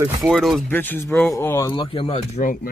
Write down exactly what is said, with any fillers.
Like four of those bitches, bro. Oh, lucky I'm not drunk, man.